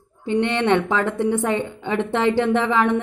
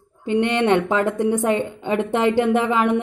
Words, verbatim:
പിന്നെ നെൽപ്പാടത്തിൻ്റെ സൈ അടുത്തായിട്ട് എന്താ കാണുന്നത്?